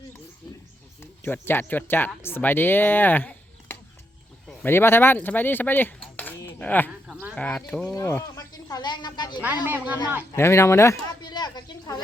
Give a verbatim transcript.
จวดจัดจวดจัดสบายดีสบายดีบ้านไทยบ้านสบายดีสบายดีขาดโถมากินข้าวแรงน้ำกันอีกบ้านแม่ทำหน่อยเดี๋ยวพี่น้องมาเด้อ